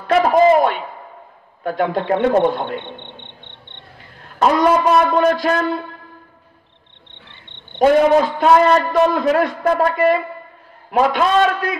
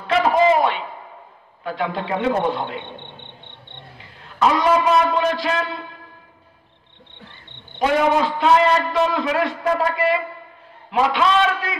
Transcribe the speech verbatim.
হয় তার জানটা কেমনে কবজ হবে? আল্লাহ পাক বলেছেন ওই অবস্থায় একদল ফেরেশতা তাকে মাথার দিক